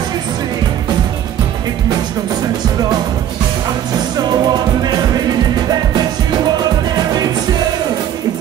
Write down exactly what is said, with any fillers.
It makes no sense at all. I'm just so ordinary.